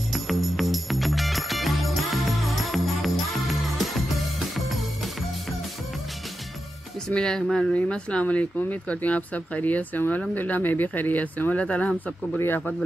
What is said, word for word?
बिस्मिल्लाहिर्रहमानिर्रहीम। अस्सलाम वालेकुम। उम्मीद करती हूँ आप सब खैरियत से होंगे। अल्हम्दुलिल्लाह मैं भी खैरियत से हूँ। अल्लाह ताला हम सबको बुरी आफत